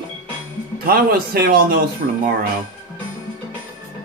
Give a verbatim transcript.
Kinda want to save all those for tomorrow.